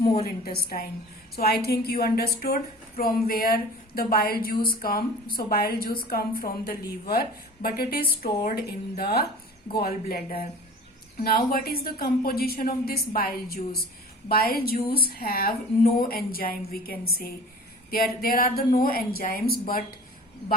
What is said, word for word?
small intestine. So I think you understood from where the bile juice come. So bile juice come from the liver, but it is stored in the gallbladder. Now what is the composition of this bile juice? Bile juice have no enzyme, we can say. There, there are the no enzymes, but